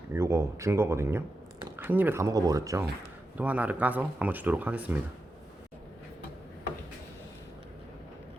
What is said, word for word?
요거 준 거거든요. 한 입에 다 먹어버렸죠. 또 하나를 까서 한번 주도록 하겠습니다.